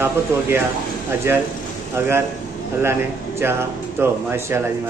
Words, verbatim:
साबित हो गया अजल, अगर अल्लाह ने चाहा तो। माशाअल्लाह जी।